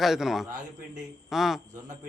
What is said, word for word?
చెప్తున్నావా? రాగి పిండి, జొన్న పిండి